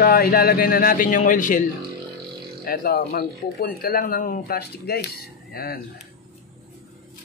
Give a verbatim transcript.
Uh, ilalagay na natin yung oil shell. Eto, magpupunit ka lang ng plastic guys. Ayan.